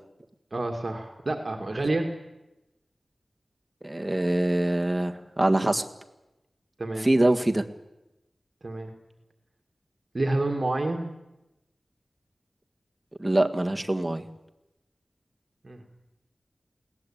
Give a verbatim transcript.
اه صح، لا غالية. آه على حسب. في تمام. ده وفي ده. تمام. ليها لون معين؟ لا، ملهاش لون معين. مم.